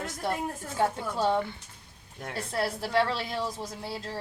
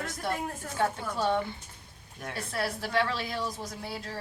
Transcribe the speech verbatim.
stuff. It's got the club. It says the Beverly Hills was a major